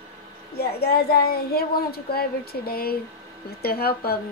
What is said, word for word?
Yeah, guys, I hit one hundred subscribers today with the help of